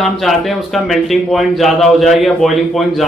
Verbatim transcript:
हम चाहते हैं उसका मेल्टिंग पॉइंट ज्यादा हो जाए या बॉइलिंग पॉइंट